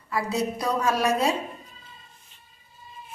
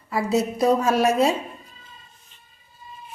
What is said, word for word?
আর দেখতেও ভাল লাগে।